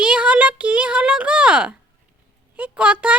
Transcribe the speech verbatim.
কি হলো কি হলো গো? এই কথা